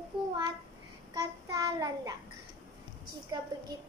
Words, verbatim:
kuat, kata landak. Jika begitu